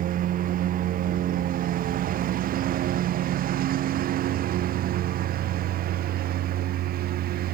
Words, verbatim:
(no speech)